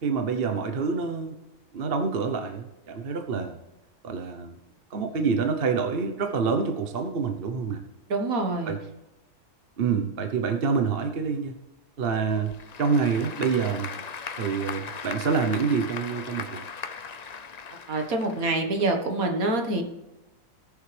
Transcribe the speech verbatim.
Khi mà bây giờ mọi thứ nó nó đóng cửa lại á, cảm thấy rất là, gọi là, có một cái gì đó nó thay đổi rất là lớn trong cuộc sống của mình, đúng hông nè? Đúng rồi. Vậy ừm, vậy thì bạn cho mình hỏi cái đi nha, là trong ngày á, bây giờ thì, ờ, bạn sẽ làm những gì trong trong một ngày? Ờ, trong một ngày bây giờ của mình á thì